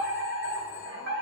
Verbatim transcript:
(no speech)